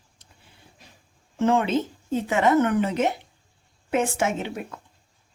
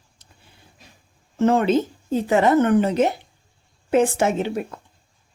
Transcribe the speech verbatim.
ನೋಡಿ ಈ ಥರ ನುಣ್ಣಗೆ ಪೇಸ್ಟ್ ಆಗಿರಬೇಕು.